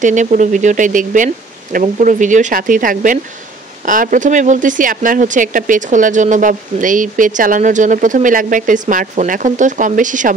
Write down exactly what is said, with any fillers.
টেনে পুরো ভিডিওটাই দেখবেন এবং পুরো ভিডিওর সাথেই থাকবেন। আর প্রথমে বলতেছি আপনার হচ্ছে একটা পেজ খোলার জন্য বা এই পেজ চালানোর জন্য প্রথমে লাগবে একটা স্মার্টফোন। এখন তো কম বেশি সব